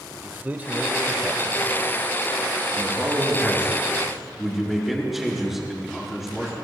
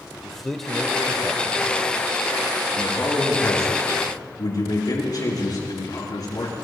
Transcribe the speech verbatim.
Be flew to make perfection. In the following passage, would you make any changes in the author's work?